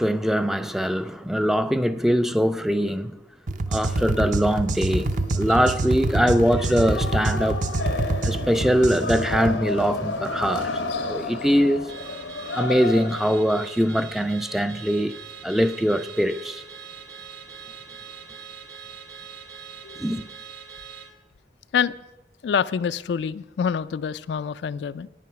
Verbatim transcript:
to enjoy myself. You know, laughing, it feels so freeing after the long day. Last week, I watched a stand up special that had me laughing for hours. So it is amazing how uh, humor can instantly uh, lift your spirits. And laughing is truly one of the best form of enjoyment.